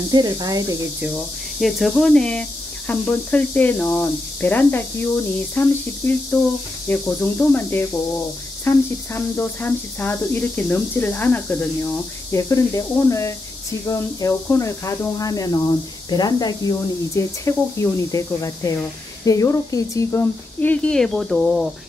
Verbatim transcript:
상태를 봐야 되겠죠. 예, 저번에 한번 틀 때는 베란다 기온이 삼십일 도, 예, 그 정도만 되고 삼십삼 도, 삼십사 도 이렇게 넘지를 않았거든요. 예, 그런데 오늘 지금 에어컨을 가동하면은 베란다 기온이 이제 최고 기온이 될 것 같아요. 네, 요렇게 지금 일기예보도